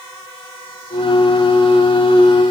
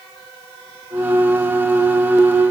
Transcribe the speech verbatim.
(no speech)